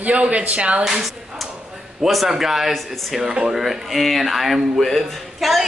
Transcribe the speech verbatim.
Yoga challenge. What's up guys, it's Taylor Holder and I am with Kelly.